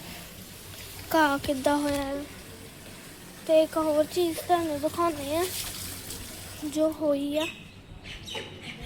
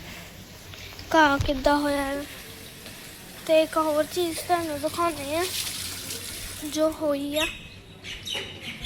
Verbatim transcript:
ਘਾਹ ਕਿੱਦਾਂ ਹੋਇਆ ਹੈ। ਤੇ ਇੱਕ ਹੋਰ ਚੀਜ਼ ਤੁਹਾਨੂੰ ਦਿਖਾਉਂਦੇ ਆ ਜੋ ਹੋਈ ਆ।